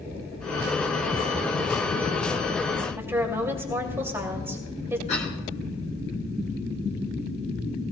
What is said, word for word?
After a moment's mournful silence, his